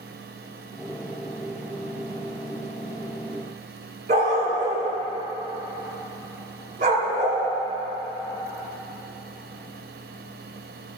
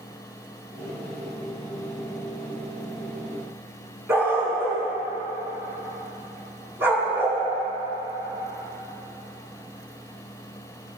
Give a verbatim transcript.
(no speech)